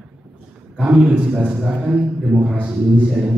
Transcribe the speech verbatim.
Kami mencita-citakan demokrasi Indonesia yang